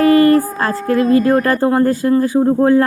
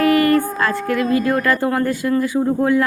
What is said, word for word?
আজকের ভিডিওটা তোমাদের সঙ্গে শুরু করলাম।